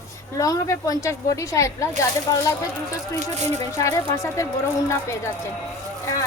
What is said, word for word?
Long হবে পঞ্চাশ, body ষাট প্লাস। যাদের ভালো লাগবে দ্রুত স্ক্রিনশট নিয়ে নেবেন। সাড়ে পাঁচ হাতের বড় উন্না পেয়ে যাচ্ছেন।